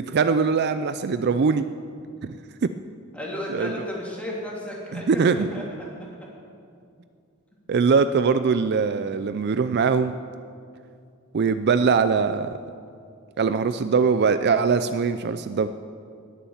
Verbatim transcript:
كانوا بيقولوا لا اعمل احسن يضربوني. قال له انت انت مش شايف نفسك. اللقطه برضو لما بيروح معاهم ويتبلى على على محروس الضبع وبعد على اسمه ايه مش محروس الضبع